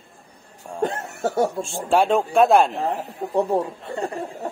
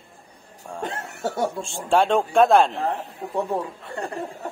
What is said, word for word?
Estado Katan. Por favor.